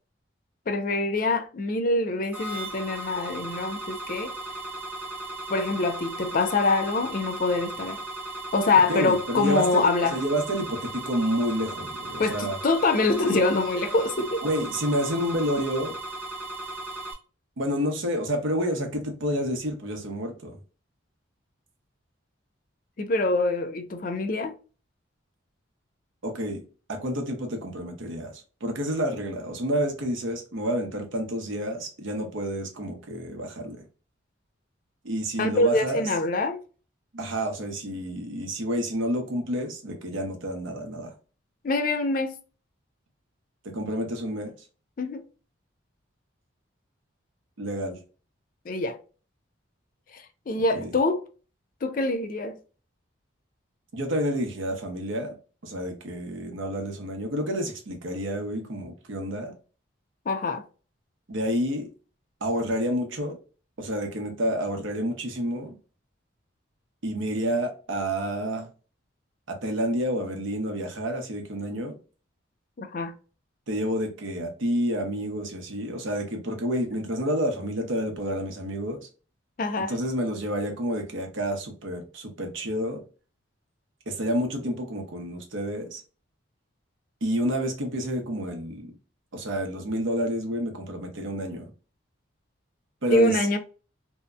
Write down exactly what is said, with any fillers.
Preferiría mil veces no tener nada de dinero antes que, por ejemplo, a ti te pasara algo y no poder estar ahí. O sea, Ok, pero pero ¿cómo llevaste, o hablar? sea, llevaste el hipotético muy lejos, güey. O Pues tú, sea, tú también lo estás llevando muy lejos. güey, si me hacen un velorio, bueno, no sé, o sea, pero güey, o sea, ¿qué te podrías decir? Pues ya estoy muerto. Sí, pero ¿y tu familia? Ok, ¿a cuánto tiempo te comprometerías? Porque esa es la regla. O sea, una vez que dices, me voy a aventar tantos días, ya no puedes como que bajarle. Y si lo ¿Tantos días sin bajas, hablar? ajá, o sea, y si, y si, güey, si no lo cumples, de que ya no te dan nada, nada. Maybe un mes. Te comprometes un mes, Ujú. legal. Y ya. Y Ok. ya, ¿tú? ¿Tú qué elegirías? Yo también le dije a la familia, o sea, de que no hablarles un año. Creo que les explicaría, güey, como qué onda. Ajá. De ahí ahorraría mucho, o sea, de que neta ahorraría muchísimo y me iría a, a Tailandia o a Berlín o a viajar, así de que un año. Ajá. Te llevo de que a ti, a amigos y así, o sea, de que, porque, güey, mientras no le hablo a la familia, todavía le puedo dar a mis amigos. Ajá. Entonces me los llevaría como de que acá súper, súper chido. Estaría mucho tiempo como con ustedes. Y una vez que empiece como el, o sea, los mil dólares, güey, me comprometería un año. Pero Sí, un les, año.